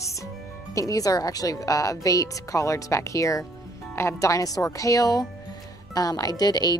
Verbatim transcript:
I think these are actually uh, Vate collards back here. I have dinosaur kale. Um, I did a